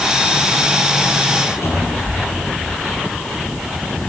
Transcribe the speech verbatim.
(no speech)